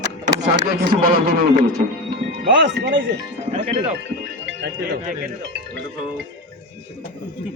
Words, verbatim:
স্যারকে কিছু বলার জন্য বলেছেন বস বানাইছে কেটে দাও কেটে দাও কেটে দাও